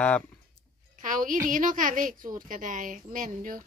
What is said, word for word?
ครับเขาอีดีเนาะค่ะเลขสูตรก็ได้แม่นอยู่